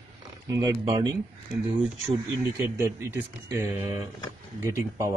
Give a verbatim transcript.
that burning, and which should indicate that it is uh, getting power.